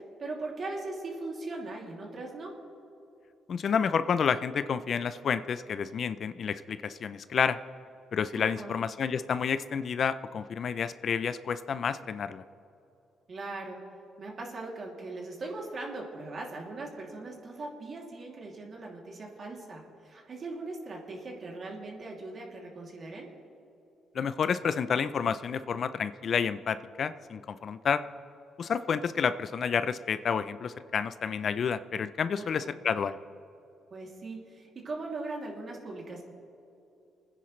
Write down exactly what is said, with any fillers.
Pero ¿por qué a veces sí funciona y en otras no? Funciona mejor cuando la gente confía en las fuentes que desmienten y la explicación es clara. Pero si la De acuerdo. información ya está muy extendida o confirma ideas previas, cuesta más frenarla. Claro, me ha pasado que aunque les estoy mostrando pruebas, algunas personas todavía siguen creyendo la noticia falsa. ¿Hay alguna estrategia que realmente ayude a que reconsideren? Lo mejor es presentar la información de forma tranquila y empática, sin confrontar. Usar fuentes que la persona ya respeta o ejemplos cercanos también ayuda, pero el cambio suele ser gradual. Pues sí. ¿Y cómo logran algunas publicaciones